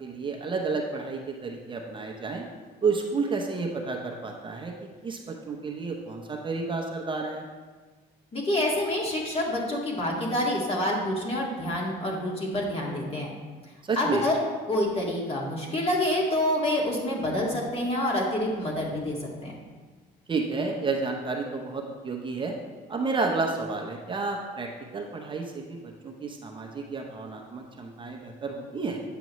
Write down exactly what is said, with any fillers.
के लिए अलग-अलग पढ़ाई के तरीके अपनाए जाएँ, तो स्कूल कैसे ये पता कर पाता है कि किस बच्चों के लिए कौन-सा तरीका असरदार है? देखिए, ऐसे में शिक्षक बच्चों की भागीदारी, सवाल पूछने और ध्यान और रुचि पर ध्यान देते हैं। सच में? अगर कोई तरीका मुश्किल लगे तो वे उसमें बदल सकते हैं और अतिरिक्त मदद भी दे सकते हैं। ठीक है, यह जानकारी तो बहुत उपयोगी है। अब मेरा अगला सवाल है, क्या प्रैक्टिकल पढ़ाई से भी बच्चों की सामाजिक या भावनात्मक क्षमताएँ बेहतर होती हैं?